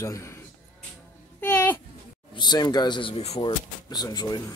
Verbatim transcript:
Done. Eh. Same guys as before, essentially.